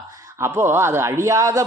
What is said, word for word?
அப்போது அது அழியாத